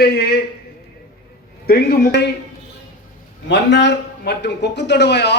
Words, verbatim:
தெங்கு முகை மன்னார் மற்றும் கொக்கு தொடுவாய்